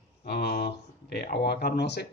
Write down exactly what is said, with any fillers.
uh, de agua carnosa